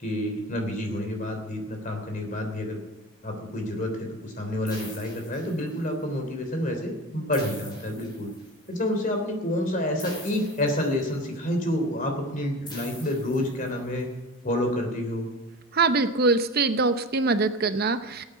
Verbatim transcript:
कि इतना बिज़ी होने के बाद भी, इतना काम करने के बाद भी अगर आपको कोई ज़रूरत है, तो सामने वाला रिप्लाई कर रहा है, तो बिल्कुल आपका मोटिवेशन वैसे बढ़ ही जाता है, बिल्कुल। अच्छा, उनसे आपने कौन-सा ऐसा एक ऐसा लेसन सीखा है जो आप अपनी लाइफ में रोज़ क्या नाम है फॉलो करते हो? हाँ, बिल्कुल, स्ट्रीट डॉग्स की मदद करना।